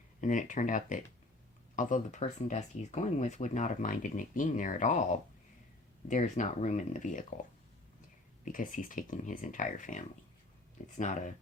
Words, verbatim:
And then it turned out that although the person Dusty's going with would not have minded Nick being there at all, there's not room in the vehicle because he's taking his entire family. It's not a